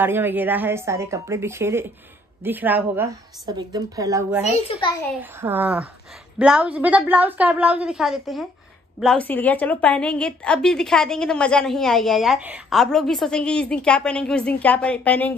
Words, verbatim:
साड़ियाँ वगैरह है, सारे कपड़े बिखेरे दिख रहा होगा, सब एकदम फैला हुआ है। सिल चुका है। हाँ ब्लाउज बेटा, ब्लाउज का ब्लाउज दिखा देते हैं। ब्लाउज सिल गया, चलो पहनेंगे, अब भी दिखा देंगे तो मजा नहीं आएगा यार। आप लोग भी सोचेंगे इस दिन क्या पहनेंगे, उस दिन क्या पहनेंगे।